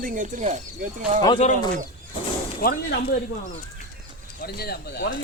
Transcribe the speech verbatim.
இங்க வச்சுங்க இங்க வச்சுங்க. அவசரம் குறைஞ்சது ஐம்பது அடிக்கும். குறைஞ்சது ஐம்பது.